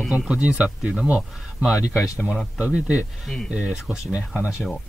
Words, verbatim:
その個人差っていうのも、まあ、理解してもらった上で、うん、えー、少しね話を